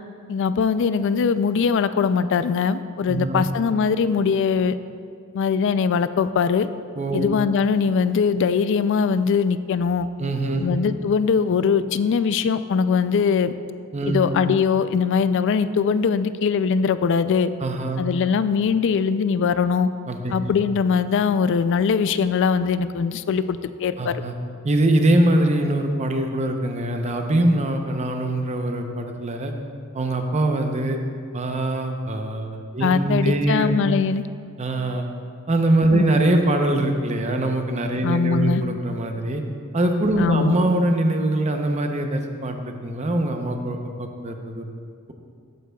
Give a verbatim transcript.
எங்க அப்பா வந்து எனக்கு வந்து முடியே வளர்க்க விட மாட்டாருங்க. ஒரு இந்த பசங்க மாதிரி முடிய மாதிரி தான் என்னைய வளர்க்க வைப்பாரு. எதுவா ஓ! இருந்தாலும் நீ வந்து தைரியமா வந்து நிக்கணும். நீ ம்ஹ்ம். வந்து துவண்டு ஒரு சின்ன விஷயம் உனக்கு வந்து ஏதோ ம். அடியோ இந்த மாரி இருந்தா கூட நீ துவண்டு வந்து கீழ விழுந்துறக்கூடாது. ஆஹா. அதுலலாம் மீண்டு எழுந்து நீ வரணும். அப்டிங்களா? அப்படின்ற மாரி தான் ஒரு நல்ல விஷயங்கள்லாம் வந்து எனக்கு வந்து சொல்லிக் குடுத்துக்கிட்டே இருப்பாரு. ஆஹா. இது இதே மாதிரி இன்னொரு பாடல் கூட இருக்குங்க. அந்த அபியும் நா நானும்ன்ற ஒரு படத்துல, அவங்க அப்பா வந்து, "வா வா என் காத்தடிச்சா தேவ" மழையடி ஆ அந்த மாதிரி ம். நெறைய பாடல் இருக்கு இல்லையா? நமக்கு நெறைய ஆமாங்க. நினைவுகள் குடுக்குற மாதிரி. அது கூட உங்க ஆமா. அம்மாவோட நினைவுகள் அந்த மாரி ஏதாச்சும் பாட்டு இருக்குங்களா? உங்க அம்மா கூட அப்பா கூட இருந்தது.